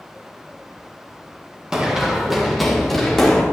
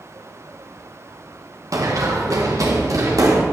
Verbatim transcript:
(no speech)